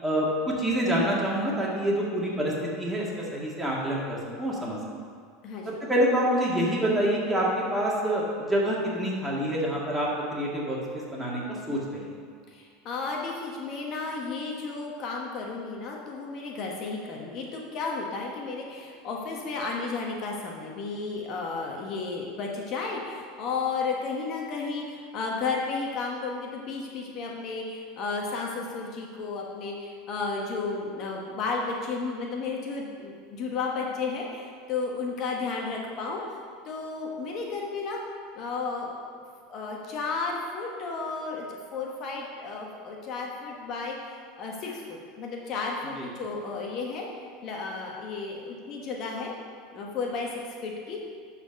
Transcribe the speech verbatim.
अ, कुछ चीज़ें जानना चाहूँगा ताकि ये जो पूरी परिस्थिति है इसका सही से आकलन कर सकूँ और समझ सकूँ। हाँ जी। सबसे पहले तो आप मुझे यही बताइए कि आपके पास जगह कितनी खाली है जहाँ पर आप क्रिएटिव वर्कस्पेस बनाने का सोच रही हैं? अ, देखिए ज मैं ना ये जो काम करूँगी ना तो वो मेरे घर से ही करूँगी। तो क्या होता है कि मेरे ऑफ़िस में आने-जाने का समय भी अ, ये बच जाए और कहीं न कहीं अ, घर पे ही काम करूँगी तो बीच-बीच में अपने अ, सास-ससुर जी को अपने अ, जो अ, बाल-बच्चे मतलब मेरे जो जुड़वा बच्चे हैं तो उनका ध्यान रख पाऊँ। तो मेरे घर पे ना अ, अ, चार फुट और चार फाइट अ, चार फुट बाय अ, छह फुट मतलब चार फुट जी। चौ अ, ये है ल अ, ये उतनी जगह है अ, चार बाय छह फीट की।